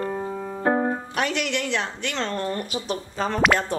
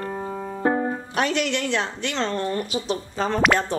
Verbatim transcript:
あ、いいじゃんいいじゃんいいじゃん。で、今のちょっと頑張って、あと